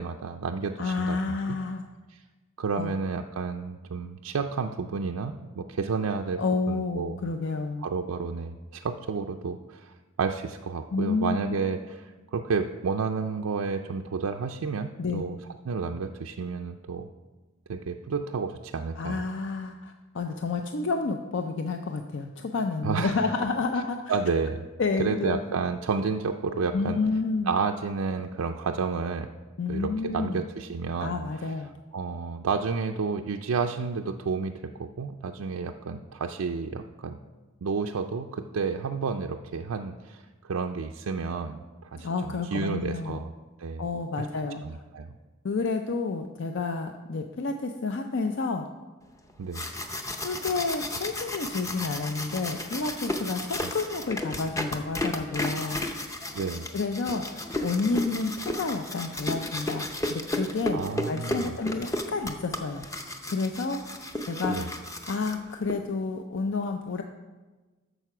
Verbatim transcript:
마다 남겨 두신다든지 아. 네. 그러면은 약간 좀 취약한 부분이나 뭐 개선해야 될 어 부분도 그러게요. 바로바로 네 시각적으로도 알 수 있을 것 같고요. 음. 만약에 그렇게 원하는 거에 좀 도달하시면 또 네. 사진으로 남겨 두시면은 또 되게 뿌듯하고 좋지 않을까요? 아. 아 근데 정말 충격요법이긴 할 것 같아요 초반에는. 아 네. 네 그래도 네. 약간 점진적으로 약간 음. 나아지는 그런 과정을 또 이렇게 남겨 음. 아 두시면 맞아요. 어 나중에도 유지하시는 데도 도움이 될 거고 나중에 약간 다시 약간 놓으셔도 그때 한 번 이렇게 한 그런 게 있으면 다시 아 좀 그럴 것 기운을 같아요. 내서 네 어 할 수 있지 맞아요. 않을까요? 그래도 제가 이제 필라테스 하면서 네. 크게 통증이 들진 않았는데 필라테스가 손등목을 잡아준다고 하더라고요. 네. 그래서 "언니는 태가 약간 달라진다." 근데 그게 말씀하셨던 게 아. 약간 있었어요. 그래서 제가 네. '아 그래도 운동한 보람'